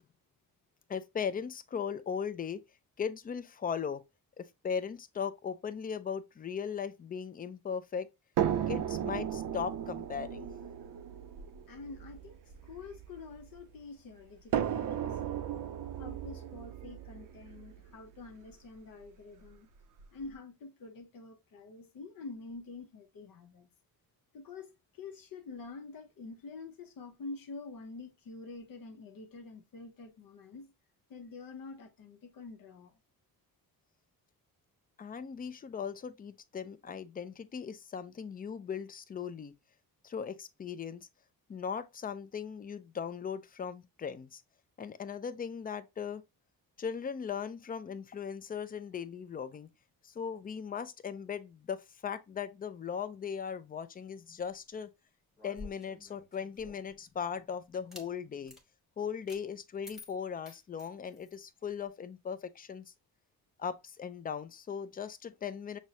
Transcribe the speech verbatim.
If parents scroll all day, kids will follow. If parents talk openly about real life being imperfect, kids might stop comparing. And I think schools could also teach uh, digital literacy, how to spot fake content, how to understand the algorithm, and how to protect our privacy and maintain healthy habits. Because kids should learn that influencers often show only curated and edited and filtered moments, that they are not authentic and raw. And we should also teach them identity is something you build slowly through experience, not something you download from trends. And another thing that uh, children learn from influencers in daily vlogging. So we must embed the fact that the vlog they are watching is just a ten minutes or twenty minutes part of the whole day. Whole day is twenty-four hours long and it is full of imperfections, ups and downs. So just a ten minute